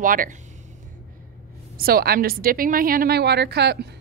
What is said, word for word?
water. So I'm just dipping my hand in my water cup,